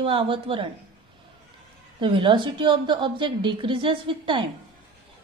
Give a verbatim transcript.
आवत वरण. The velocity of the object decreases with time.